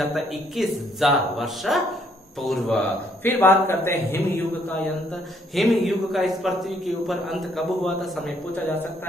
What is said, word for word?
इक्कीस हजार वर्ष पूर्व। फिर बात करते हैं हिम युग का अंत। हिम युग का इस पृथ्वी के ऊपर अंत कब हुआ था, समय पूछा जा सकता है।